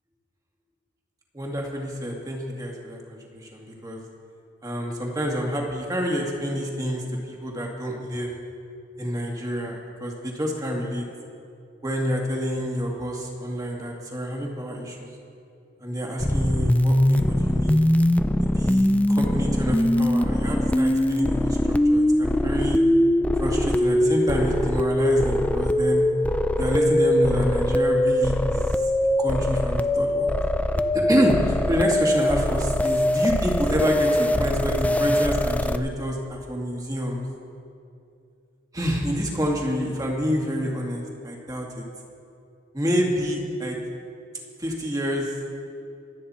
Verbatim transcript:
Wonderfully said. Thank you guys for that contribution because um, sometimes I'm happy. You can't really explain these things to people that don't live in Nigeria because they just can't relate when you're telling your boss online that, sorry, I'm having power issues, and they're asking you, what way, what do you mean? Did the company turn off your power? And you have to start explaining the whole structure. It can be very frustrating. At the same time, it's demoralizing because then you're letting them know that Nigeria really is a country from the third world. The next question I have for us is, do you think we'll ever get to a point where inverters and generators are for museums? In this country, if I'm being very honest, I doubt it. Maybe like fifty years